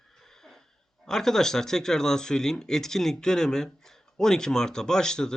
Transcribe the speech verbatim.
Arkadaşlar tekrardan söyleyeyim. Etkinlik dönemi on iki Mart'ta başladı.